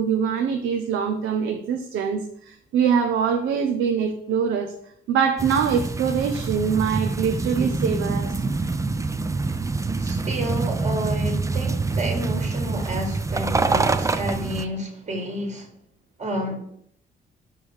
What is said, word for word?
humanity's long term existence. We have always been explorers, but now exploration might literally save us. Still, I think the emotional aspect of studying space um,